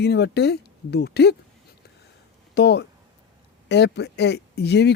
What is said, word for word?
तीन बट्टे दो, ठीक। तो एफ ए ये भी